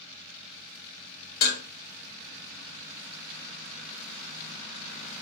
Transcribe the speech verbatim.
(no speech)